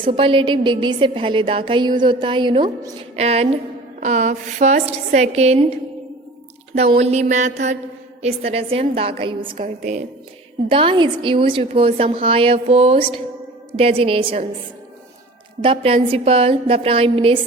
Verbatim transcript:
Superlative degree से पहले दा का यूज़ होता है, you know, and first, second, the only method, इस तरह से हम दा का यूज़ करते हैं। दा is used for some higher post designations, the principal, the prime minister,